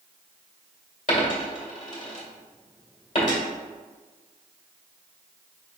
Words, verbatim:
(no speech)